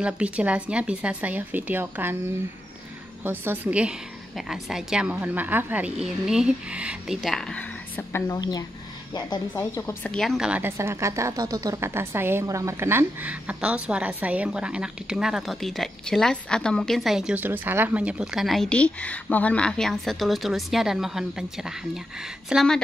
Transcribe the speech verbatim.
Lebih jelasnya bisa saya videokan khusus nggih, W A saja. Mohon maaf hari ini tidak sepenuhnya. Ya, tadi saya cukup sekian. Kalau ada salah kata atau tutur kata saya yang kurang berkenan, atau suara saya yang kurang enak didengar atau tidak jelas, atau mungkin saya justru salah menyebutkan I D, mohon maaf yang setulus-tulusnya dan mohon pencerahannya. Selamat